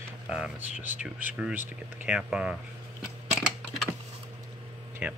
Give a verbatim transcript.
Um, it's just two screws to get the cap off. Camp